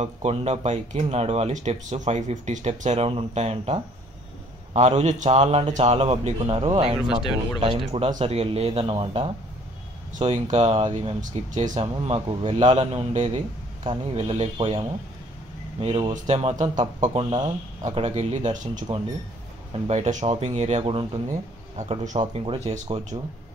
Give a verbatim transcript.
కొండపైకి నడవాలి steps five fifty steps around ఉంటాయంట. ఆ రోజు చాలా అంటే చాలా పబ్లిక్ ఉన్నారు అండ్ మాకు టైం కూడా సరిగా లేదన్నమాట. సో ఇంకా అది మేము స్కిప్ చేసాము. మాకు వెళ్ళాలని ఉండేది కానీ వెళ్ళలేకపోయాము. మీరు వస్తే మాత్రం తప్పకుండా అక్కడికి వెళ్ళి దర్శించుకోండి. అండ్ బయట షాపింగ్ ఏరియా కూడా ఉంటుంది, అక్కడ షాపింగ్ కూడా చేసుకోవచ్చు.